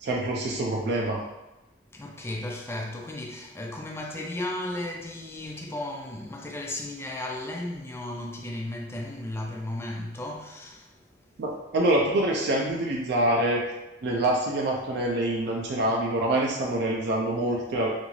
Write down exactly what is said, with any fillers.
sempre lo stesso problema. Ok, perfetto. Quindi eh, come materiale di tipo un materiale simile al legno non ti viene in mente nulla per il momento? Ma allora tu dovresti anche utilizzare le classiche mattonelle in non ceramiko, oramai le stanno realizzando molte